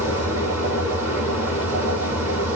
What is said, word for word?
(no speech)